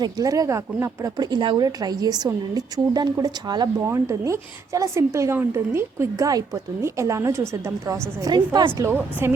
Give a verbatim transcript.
రెగ్యులర్గా కాకుండా అప్పుడప్పుడు ఇలా కూడా ట్రై చేస్తూ ఉండండి. చూడడానికి కూడా చాలా బాగుంటుంది, చాలా సింపుల్గా ఉంటుంది, క్విక్గా అయిపోతుంది. ఎలానో చూసేద్దాం ప్రాసెస్. ఫ్రంట్ పార్ట్లో సెమీ